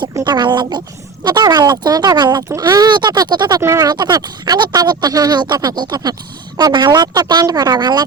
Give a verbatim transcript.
লাগছে, কোনটা ভালো লাগবে? এটাও ভালো লাগছে না, এটাও ভালো লাগছে না। হ্যাঁ এটা থাক, এটা থাক মামা, এটা থাক, আগেরটা আগেরটা, হ্যাঁ হ্যাঁ এটা থাক, এটা থাক। এবার ভালো একটা প্যান্ট পরাও, ভালো